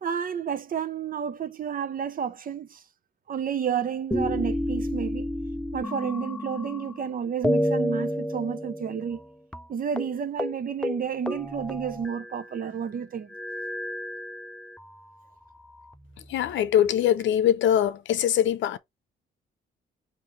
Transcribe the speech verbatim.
Uh, in Western outfits, you have less options. Only earrings or a neck piece, maybe. But for Indian clothing, you can always mix and match with so much of jewelry, which is the reason why maybe in India, Indian clothing is more popular. What do you think? Yeah, I totally agree with the accessory part.